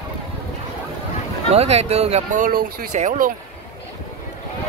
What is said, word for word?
Mới khai trương gặp mưa luôn, xui xẻo luôn.